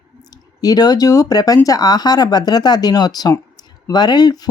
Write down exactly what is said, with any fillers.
ఈరోజు ప్రపంచ ఆహార భద్రతా దినోత్సవం, వరల్డ్